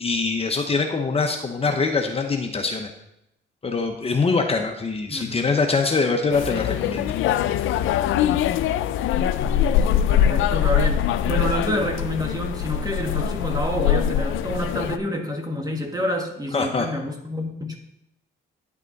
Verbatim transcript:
Y eso tiene como unas, como unas reglas y unas limitaciones. Pero es muy bacana. Si, si tienes la chance de vértela, te la recomiendo. Bueno, hablando de recomendación, sino que el próximo sábado voy a tener una tarde libre, casi como seis siete horas, y eso me gusta mucho.